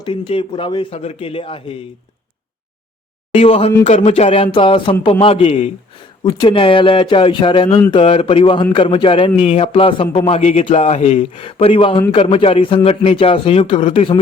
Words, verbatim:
तीनचे पुरावे सादर केले आहेत. परिवहन कर्मचाऱ्यांचा संप मागे. उच्च न्यायालयाच्या इशाऱ्यानंतर परिवहन कर्मचाऱ्यांनी आपला संप मागे घेतला आहे. परिवहन कर्मचारी संघटनेच्या संयुक्त कृती समिती